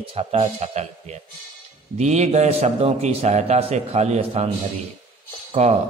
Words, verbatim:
छाता छाता लिख दिया। दिए गए शब्दों की सहायता से खाली स्थान भरिए। क